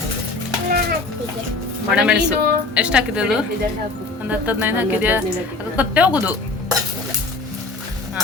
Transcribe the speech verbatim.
ಒಣಮೆಣಸು ಎಷ್ಟು ಹಾಕಿದ್ದು? ಒಂದು ಹತ್ತು ಹದಿನೈದು ಹಾಕಿದ್ಯಾ? ಅದು ಕತ್ತೆ ಹೋಗುದು.